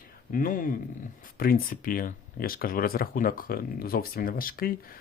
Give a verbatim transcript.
Ну, в принципі, я ж кажу, розрахунок зовсім не важкий.